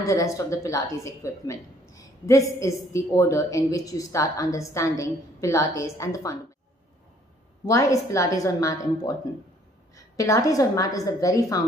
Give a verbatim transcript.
the rest of the Pilates equipment. This is the order in which you start understanding Pilates and the fundamentals. Why is Pilates on mat important? Pilates on mat is the very foundation